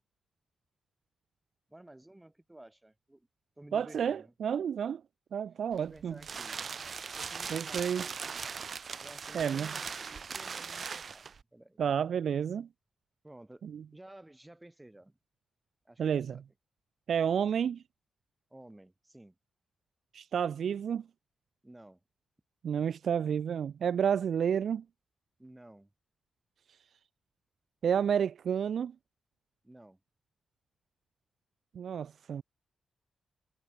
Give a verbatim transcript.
Bora mais uma? O que tu acha? Tô me Pode ser. Vamos, vamos. Tá, tá ótimo. Pensei. É, né? Tá, beleza. Pronto. Já, já pensei, já. Acho beleza. É homem? Homem, sim. Está vivo? Não. Não está vivo. É brasileiro? Não. É americano? Não. Nossa.